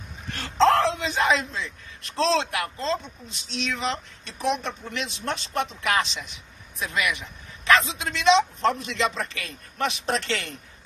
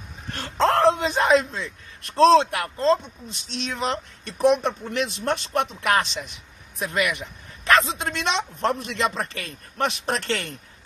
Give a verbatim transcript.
Oh, mas Jaime, escuta, compra combustível e compra pelo menos mais quatro caixas de cerveja. Caso terminar, vamos ligar para quem? Mas para quem?